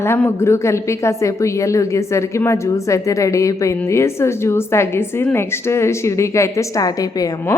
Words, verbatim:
అలా ముగ్గురు కలిపి కాసేపు ఉయ్యాలు ఊగేసరికి మా జ్యూస్ అయితే రెడీ అయిపోయింది. సో జ్యూస్ తాగేసి నెక్స్ట్ షిరిడీకి అయితే స్టార్ట్ అయిపోయాము.